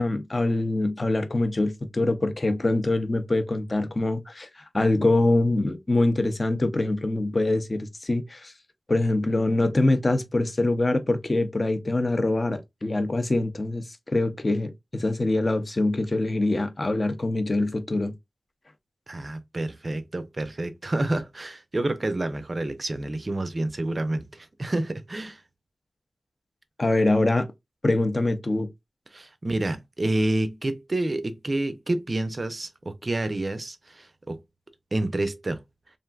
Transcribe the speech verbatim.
am, habl- hablar como yo del futuro, porque de pronto él me puede contar como algo muy interesante, o por ejemplo me puede decir, sí, por ejemplo, no te metas por este lugar porque por ahí te van a robar y algo así. Entonces creo que esa sería la opción que yo elegiría, hablar con mi yo del futuro. Ah, perfecto, perfecto. Yo creo que es la mejor elección. Elegimos bien, seguramente. A ver, ahora pregúntame tú. Mira, eh, ¿qué te, qué, qué piensas o qué harías o- entre esto?